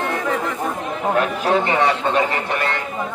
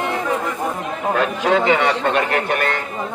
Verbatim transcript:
बच्चों के हाथ पकड़ के चले।